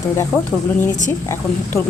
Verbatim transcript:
তো দেখো থোরগুলো নিয়ে নিচ্ছি। এখন থোরগুলো